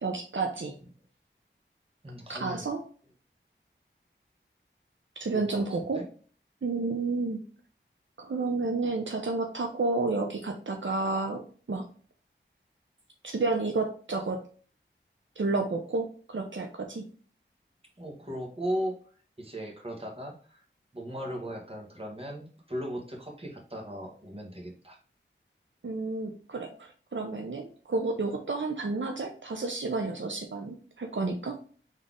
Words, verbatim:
여기까지 음, 가서 주변 좀 보고 음, 그러면은 자전거 타고 여기 갔다가 막 주변 이것저것 둘러보고 그렇게 할 거지? 어, 그러고 이제 그러다가 목마르고 약간 그러면 블루보틀 커피 갔다가 오면 되겠다. 음, 그래. 그러면은 그거 요것도 한 반나절? 다섯 시간, 여섯 시간 할 거니까